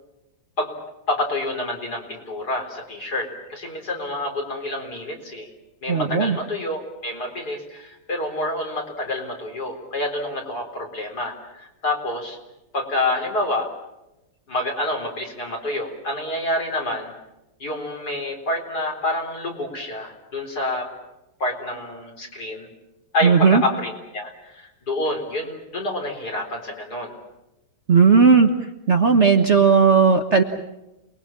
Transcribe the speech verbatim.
Pagpapatuyo naman din ng pintura sa t-shirt, kasi minsan umaabot ng ilang minutes, eh. May matagal Talaga? matuyo, may mabilis, pero more on matatagal matuyo, kaya dun ako nagkakaproblema. Tapos pagka halimbawa, mag ano, mabilis ngang matuyo, ang nangyayari naman, yung may part na parang lubog siya dun sa part ng screen, ay yung Mhm. pagkaka-print niya, doon, yun dun ako nahihirapan sa gano'n. Hmm, naku medyo tal